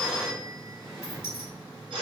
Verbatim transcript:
(no speech)